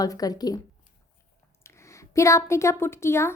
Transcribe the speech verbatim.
Solve करके। फिर आपने क्या पुट किया,